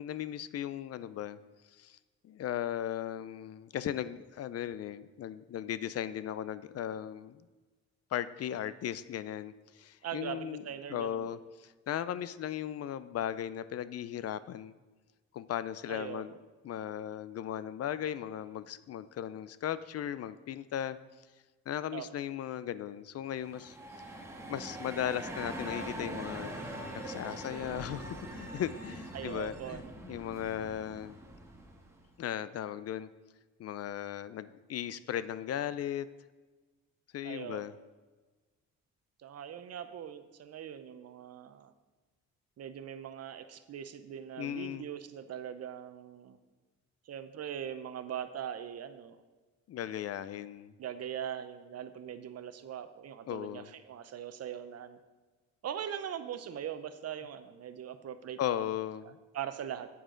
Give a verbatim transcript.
Nami-miss ko yung ano ba, um, kasi nag-ano rin, eh, nag nagde-design din ako, nag, um, partly artist ganyan. Ah, graphic Yung designer gano'n? oo, nakaka-miss lang yung mga bagay na pinaghihirapan kung paano sila Ay, mag oo. mag gumawa ng bagay, mga mag magkaroon ng sculpture, magpinta. Nakaka-miss lang Opo. yung mga gano'n. So ngayon mas mas madalas na natin nakikita yung mga nagsasayaw, Ay, 'di ba? opo 'no. Yung mga, ah, tawag dun, mga nag-i-spread ng galit. So Ay, yun ba. opo. Tsaka yun nga po, sa ngayon yung mga medyo may mga explicit din na Mm. videos na talagang siyempre mga bata, eh, ano Gagayahin. gagayahin lalo 'pag medyo malaswa, yung katulad nga Oo. yung mga sayaw-sayaw na ano. Okey lang naman pong sumayaw basta yung ano medyo appropriate naman po sa Oo. para sa lahat.